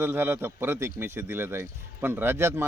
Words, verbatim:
झाला तर परत एक मेसेज दिला जाईल. पण राज्यात